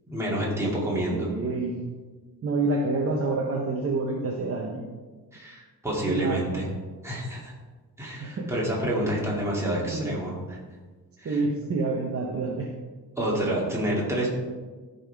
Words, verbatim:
menos el tiempo comiendo. Sí. No, y la caca con sabor a pastel seguro y te hace daño. Posiblemente. Pero esas preguntas están demasiado extremas. Sí, sí, a ver, dale, dale. Otra, tener tres